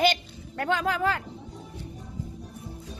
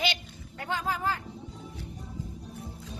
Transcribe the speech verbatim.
เฮ็ดไปพ่อพ่อพ่อ